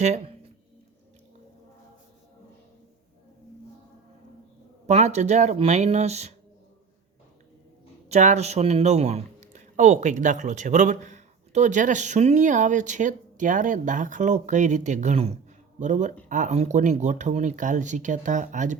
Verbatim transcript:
પાંચ હજાર માઇનસ ચારસો ને નવ્વાણું આવો કંઈક દાખલો છે, બરાબર. તો જ્યારે શૂન્ય આવે છે ત્યારે દાખલો કઈ રીતે ગણવું, બરાબર. આ અંકોની ગોઠવણી કાલ શીખ્યા હતા, આજ